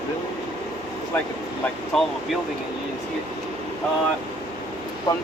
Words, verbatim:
It's like a, like the tall of a building, and you didn't see it. Uh,